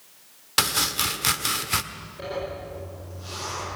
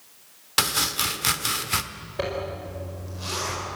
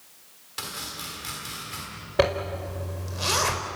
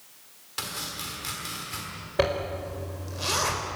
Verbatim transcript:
(no speech)